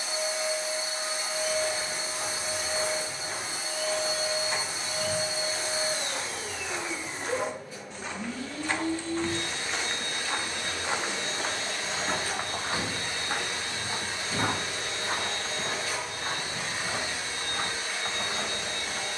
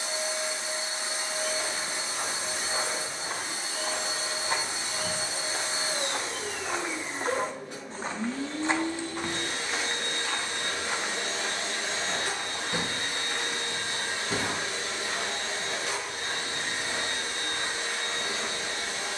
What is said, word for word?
(no speech)